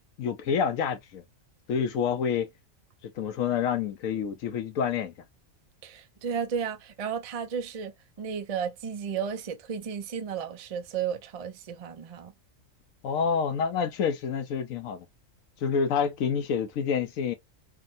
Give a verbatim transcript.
有培养价值，所以说会这怎么说呢？让你可以有机会去锻炼一下。对呀，对呀，然后他就是那个积极给我写推荐信的老师，所以我超喜欢他。哦，那那确实，那确实挺好的，就是他给你写的推荐信，